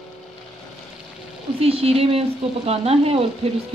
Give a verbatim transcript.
उसी शीरे में उसको पकाना है और फिर उसके